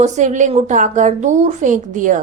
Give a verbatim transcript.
शिवलिंग उठाकर दूर फेंक दिया।